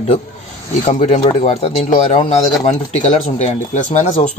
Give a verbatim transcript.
ఈ computer embroidery వాడతా. దీంట్లో అరౌండ్ నా దగ్గర వన్ ఫిఫ్టీ కలర్స్ ఉంటాయండి, ప్లస్ మైనస్ వస్తూ